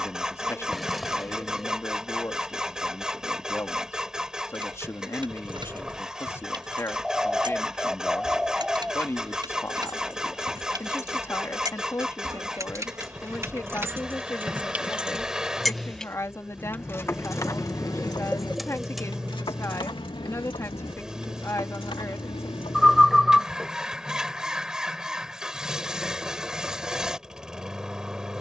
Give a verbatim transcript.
damage, especially if it's low in the number of doors given per litro per gallon, so that should an enemy launch a hostile attack jump in from there, Bunny would just come out of the way. And just retired, and Poetry came forward, and when she had gone through her vision once more, fixing her eyes on the damsel in the castle, he said, sometimes he gazes to the sky, and other times he fixes his eyes on the earth and